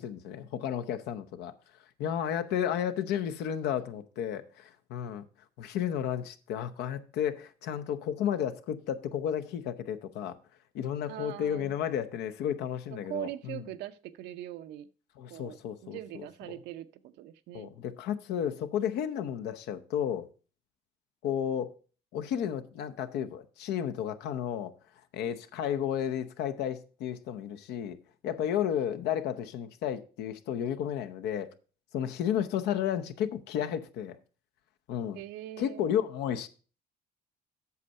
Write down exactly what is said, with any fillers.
るんですよね。他のお客さんのとか。いやー、ああやって、ああやって準備するんだと思って、うん。お昼のランチって、あ、こうやってちゃんとここまでは作ったって、ここだけ火かけてとか、いろんな工程を目の前でやってね、すごい楽しいんだけど。効率よく出してくれるように、そうそうそうそう。準備がされてるってことですね。で、かつ、そこで変なもの出しちゃうと、こう、お昼の、な例えば、チームとか課の、えー会合で使いたいっていう人もいるし、やっぱ夜誰かと一緒に来たいっていう人を呼び込めないので、その昼の一皿ランチ結構気合入ってて、うん、結構量も多いし、